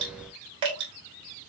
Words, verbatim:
(no speech)